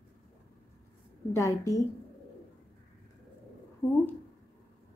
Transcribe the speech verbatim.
deity who